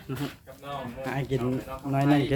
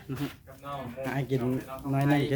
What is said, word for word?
หากินน้อยนึง